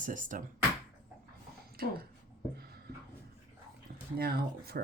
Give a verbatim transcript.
system. Oh. Now for